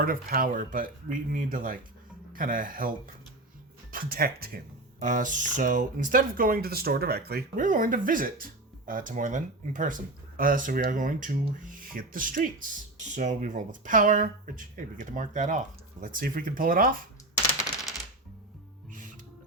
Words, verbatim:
of power, but we need to like kind of help protect him. Uh, so instead of going to the store directly, we're going to visit uh, Tomorrowland in person. Uh, so we are going to hit the streets. So we roll with power, which, hey, we get to mark that off. Let's see if we can pull it off.